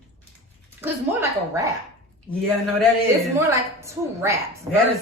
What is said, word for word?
Cause more like a rap. Yeah, no, that is. It's more like two raps. That is